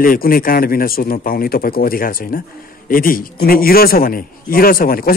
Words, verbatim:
कुनै कारण बिना सोध्न पाउने तपाईको अधिकार छैन। यदि कुनै इरर छ भने इरर छ भने